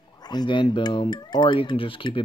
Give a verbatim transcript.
and then boom, or you can just keep it